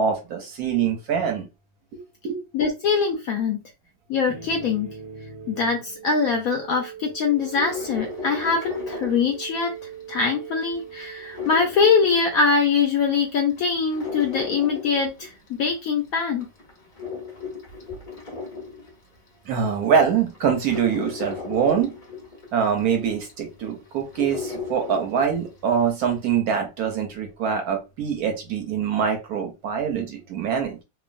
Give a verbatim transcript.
of the ceiling fan. The ceiling fan. You're kidding. That's a level of kitchen disaster I haven't reached yet, thankfully. My failure are usually contained to the immediate baking pan. Uh, well, consider yourself warned. Uh, maybe stick to cookies for a while or something that doesn't require a PhD in microbiology to manage.